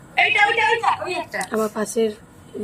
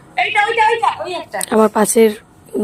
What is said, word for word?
আমার পাশের